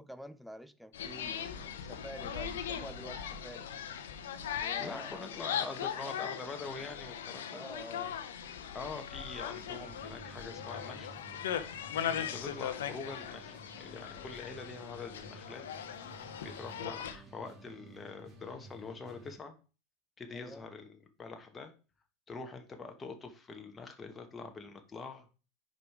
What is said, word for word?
كمان في العريش كان في سفاري بقى، هم دلوقتي سفاري. لا نطلع قصدك نقعد قعدة بدوي يعني والكلام ده. اه في عندهم هناك حاجة اسمها النخل. Good. When I did تطلع خروجة النخل، يعني كل عيلة ليها عدد النخلات بيتربوا. فوقت الدراسة اللي هو شهر تسعة كده يظهر البلح ده، تروح انت بقى تقطف في النخل يطلع بالمطلع